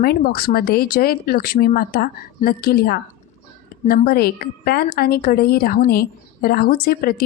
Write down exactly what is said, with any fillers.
Comment बॉक्समध्ये जय लक्ष्मी माता नक्की लिहा. नंबर एक, पॅन आणि कढई राहू नये. राहूचे प्रति